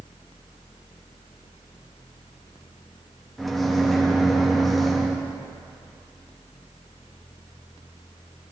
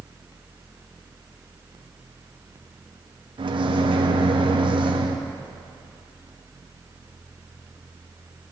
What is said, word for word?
(no speech)